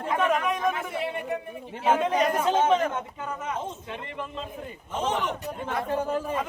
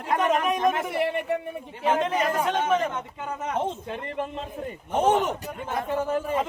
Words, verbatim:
ಸರಿ ಬಂದ್ ಮಾಡ್ಸ್ರಿ. ಹೌದು